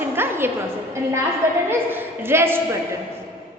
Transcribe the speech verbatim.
इनका ये process. And last button is rest button.